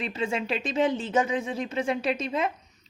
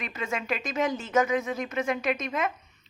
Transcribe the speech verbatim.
representative है, legal representative है,